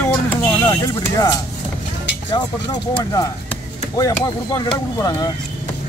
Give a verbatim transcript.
ஓடணும்னு சொல்லுவாங்கல்ல, கேள்விப்பட்டிருக்கியா? தேவைப்படுறதுனா போக வேண்டியதான். போய் அப்பா கொடுப்பான்னு கேட்டால் கொடுக்க போகிறாங்க.